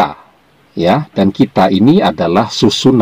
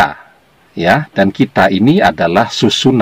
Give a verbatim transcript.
ya, dan kita ini adalah susunan